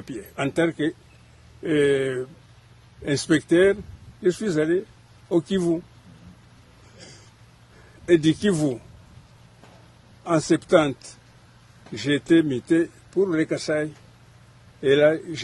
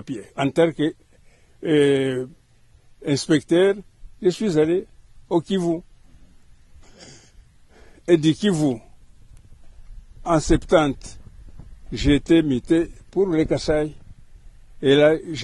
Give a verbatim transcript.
pied. En tant qu'inspecteur, je suis allé au Kivu. Et du Kivu, en septembre, j'ai été muté pour les Kasaï. Et là,